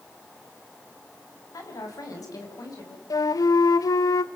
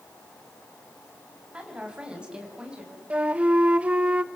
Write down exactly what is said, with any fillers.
How did our friends get acquainted with